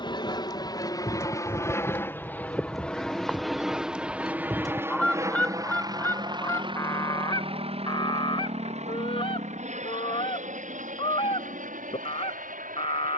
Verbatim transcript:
(no speech)